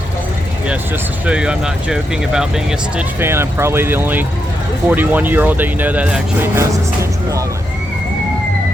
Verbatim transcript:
Yes, just to show you I'm not joking about being a Stitch fan, I'm probably the only forty-one year old that you know that actually has a Stitch wallet.